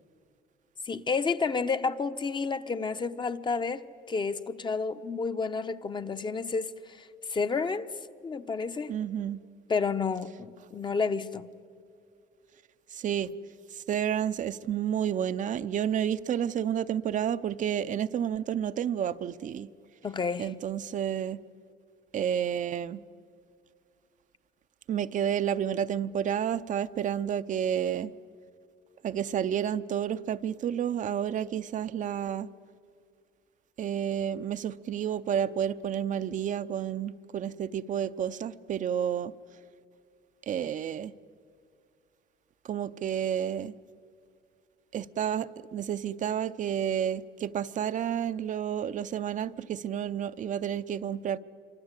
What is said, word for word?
Sí, ese y también de Apple T V, la que me hace falta ver, que he escuchado muy buenas recomendaciones, es Severance, me parece, Ujú. pero no, no la he visto. Sí, Severance es muy buena. Yo no he visto la segunda temporada porque en estos momentos no tengo Apple T V. Ok, Entonces, eh, me quedé en la primera temporada, estaba esperando a que, a que salieran todos los capítulos. Ahora quizás la, eh, me suscribo para poder ponerme al día con, con este tipo de cosas, pero eh, como que estaba, necesitaba que, que pasara lo, lo semanal porque si no, no iba a tener que comprar